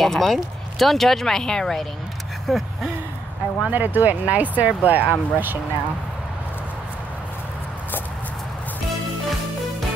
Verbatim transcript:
That's mine? Don't judge my handwriting. I wanted to do it nicer, but I'm rushing now.